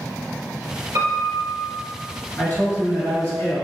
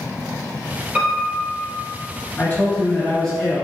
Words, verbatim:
I told him that I was ill.